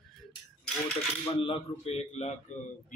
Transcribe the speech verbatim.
वो तकरीबन लाख रुपए एक लाख